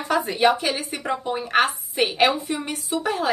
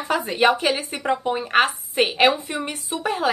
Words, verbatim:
fazer. E é o que ele se propõe a ser. É um filme super leve.